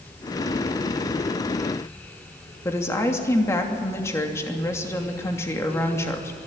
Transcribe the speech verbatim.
But his eyes came back from the church and rested on the country around Sharpsburg.